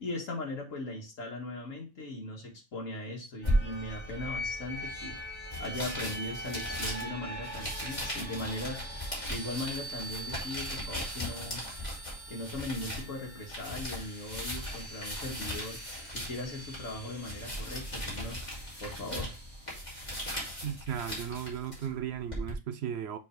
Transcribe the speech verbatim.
Y de esta manera, pues la instala nuevamente y no se expone a esto. Y, y me apena bastante que haya aprendido esta lección de una manera tan triste, de manera, de igual manera también le pido por favor que no, que no tome ningún tipo de represalia ni odio contra un servidor que quiera hacer su trabajo de manera correcta, Señor, por favor. O sea, yo no, yo no tendría ninguna especie de